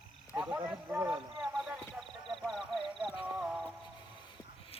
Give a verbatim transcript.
আমাদের এখান থেকে পার হয়ে গেল।